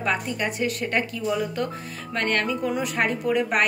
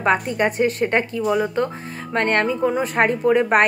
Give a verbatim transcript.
বাতিক আছে, সেটা কি বলতো, মানে আমি কোনো শাড়ি পরে